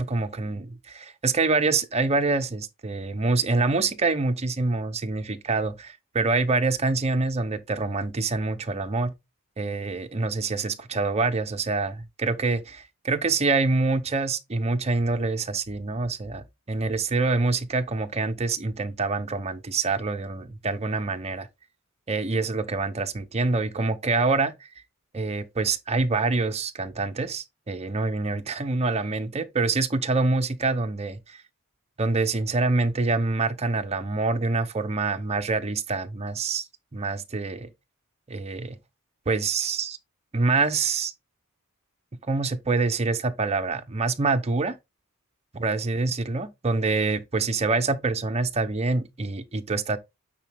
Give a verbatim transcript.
como que n- es que hay varias, hay varias, este, mus- en la música hay muchísimo significado, pero hay varias canciones donde te romantizan mucho el amor. Eh, no sé si has escuchado varias, o sea, creo que, creo que sí hay muchas y mucha índole es así, ¿no? O sea, en el estilo de música como que antes intentaban romantizarlo de, un- de alguna manera, eh, y eso es lo que van transmitiendo, y como que ahora eh, pues hay varios cantantes, eh, no me viene ahorita uno a la mente, pero sí he escuchado música donde, donde sinceramente ya marcan al amor de una forma más realista, más, más de, eh, pues, más, ¿cómo se puede decir esta palabra? Más madura, por así decirlo, donde pues si se va esa persona está bien y, y tú, está,